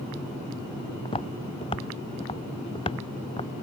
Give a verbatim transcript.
(no speech)